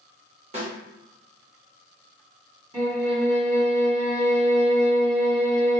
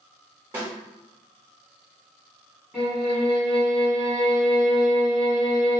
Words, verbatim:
(no speech)